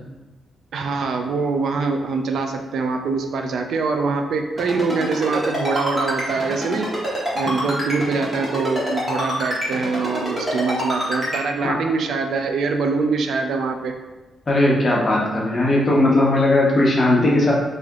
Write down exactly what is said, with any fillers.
हाँ, वो वहाँ हम चला सकते हैं वहाँ पे उस पार जाके और वहाँ पे कई लोग हैं जैसे वहाँ पे घोड़ा-वोड़ा होता है, वैसे नहीं अ, लोग टूर पे जाते हैं तो घोड़ा बैठते हैं और स्टीमर चलाते हैं और पैराग्लाइडिंग भी हाँ। शायद है, एयर बलून भी शायद है वहाँ पे। अरे क्या बात कर रहे हैं! ये तो मतलब हमें लग रहा है थोड़ी शांति के साथ